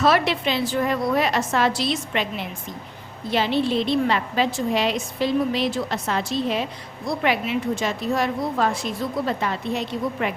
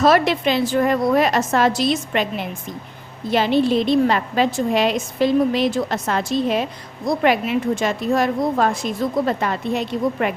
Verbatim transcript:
third difference जो है वो है असाजीज़ प्रेगनेंसी, यानी लेडी मैकबेथ जो है इस फिल्म में जो असाजी है वो प्रेग्नेंट हो जाती है और वो वाशिज़ू को बताती है कि वो प्रेग्नेंट